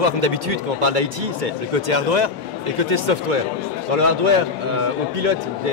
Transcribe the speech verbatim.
Comme d'habitude, quand on parle d'I T, c'est le côté hardware et le côté software. Dans le hardware, euh, on pilote des